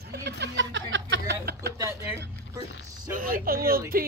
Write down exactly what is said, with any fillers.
Me and Ian are trying to figure out who put that there for so like really.